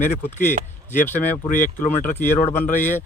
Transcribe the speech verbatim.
मेरी खुद की जेब से मैं पूरी एक किलोमीटर की ये रोड बन रही है।